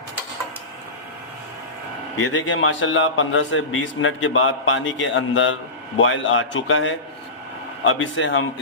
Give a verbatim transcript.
ये देखिए माशाल्लाह पंद्रह से बीस मिनट के बाद पानी के अंदर बॉयल आ चुका है। अब इसे हम